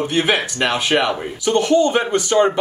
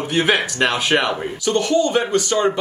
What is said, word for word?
of the event now, shall we? So the whole event was started by